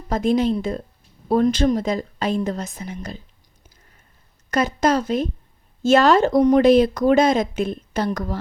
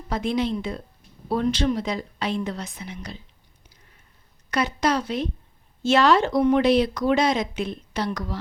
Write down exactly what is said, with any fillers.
பதினைந்து ஒன்று முதல் ஐந்து வசனங்கள். கர்த்தாவே, யார் உம்முடைய கூடாரத்தில் தங்குவான்?